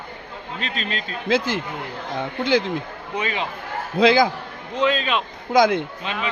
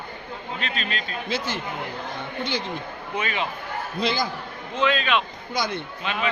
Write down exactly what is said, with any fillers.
मेथी मेथी मेथी कुठले तुम्ही? बोयगाव. भोयगाव. बोयगाव. कुठं आले?